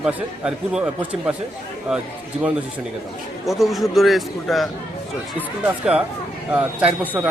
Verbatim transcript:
পাশে আর পূর্ব পশ্চিম পাশে জীবনানন্দ শিশু নিকেতন। কত বছর ধরে স্কুলটা চলছে? স্কুলটা আজকে চার বছর